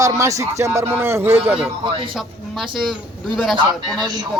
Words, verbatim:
আর মাসিক চেম্বার মনে হয় হয়ে যাবে, প্রতি মাসে দুইবার আসা, পনেরো দিন পর